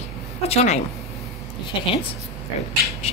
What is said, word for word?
What's your name? You shake hands? Very